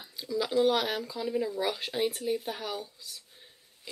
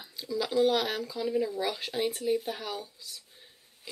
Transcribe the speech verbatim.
I'm not gonna lie, I'm kind of in a rush. I need to leave the house